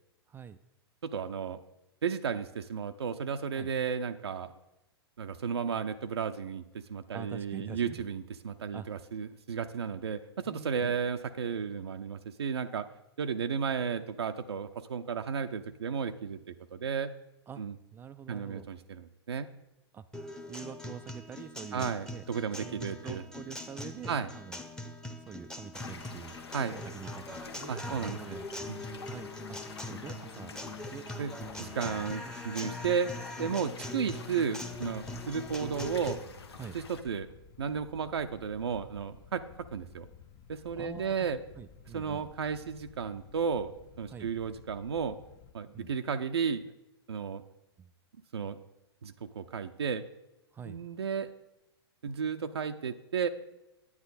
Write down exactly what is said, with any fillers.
はい。ちょっとあの、デジタルにしてしまうと、それはそれはい。でなんかなんかそのままネットブラウジングに行ってしまったああ、確かにり、確か YouTube に。に行ってしまったりとあ、かししがちなので、ま、ちょっとそはい。れを避けるのもありますし、なんか夜寝る前とか、ちょっとパソコンから離れてる時でもできるっていうことで、うあ、ん、なるほどなるほど。にしてるんですね。あ、誘惑を避けたり、そういうはい、ね、どこでもできるっていう。メリットを考慮した上で、あはい。の、そういう紙とペンっていうはい。先に選択して、あ、そうなんです。はい、あ、それで朝起きてで、時間基準して、で、もう逐一、その、する行動をはい。一つ一つ、何でも細かいことでも、あの、か書くんですよ。で、それああ、はい。で、そうんうん。の開始時間と、そのはい。終了時間も、ま、うん。できる限り、そのその時刻を書いて、はい。んで、ずっと書いてって